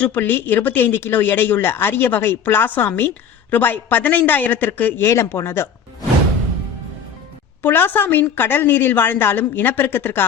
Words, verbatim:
ஒன்று புள்ளி இருபத்தி ஐந்து கிலோ எடையுள்ள அரிய வகை புலாசா மீன் ரூபாய் பதினைந்தாயிரத்திற்கு ஏலம் போனது. புலாசா மீன் கடல் நீரில் வாழ்ந்தாலும் இனப்பெருக்கத்திற்காக